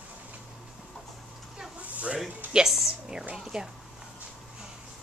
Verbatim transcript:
Ready? Yes, we are ready to go.